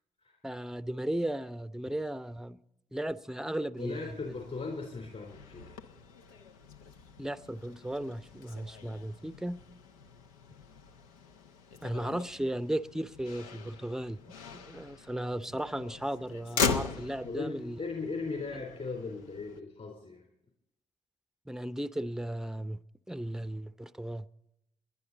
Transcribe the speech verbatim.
آه، دي ماريا دي ماريا لعب في اغلب هو ال... لعب في البرتغال بس مش في ارجنتين. لعب في البرتغال مع مع مع بنفيكا. انا ما اعرفش انديه كتير في في البرتغال. آه، فانا بصراحه مش هقدر اعرف اللاعب ده من ارمي ارمي لاعب كده بال- بالحظ يعني. من انديه ال- ال- البرتغال.